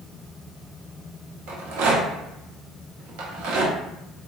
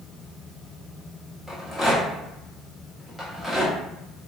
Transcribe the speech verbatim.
(no speech)